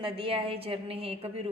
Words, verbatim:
नदी आहे, झरने हे कभी